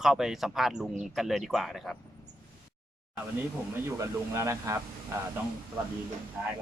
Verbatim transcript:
เข้าไปสัมภาษณ์ลุงกันเลยดีกว่านะครับวันนี้ผมมาอยู่กับลุงแล้วนะครับต้องสวัสดีลุงชาย